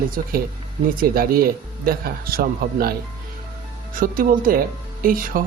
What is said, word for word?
চোখে নিচে দাঁড়িয়ে দেখা সম্ভব নয়। সত্যি বলতে এই শহর